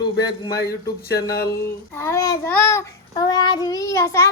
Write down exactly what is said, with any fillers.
to back my YouTube channel હવે જો હવે આજ વી